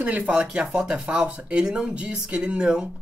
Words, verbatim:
Quando ele fala que a foto é falsa, ele não diz que ele não